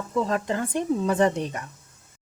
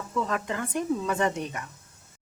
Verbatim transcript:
आपको हर तरह से मज़ा देगा।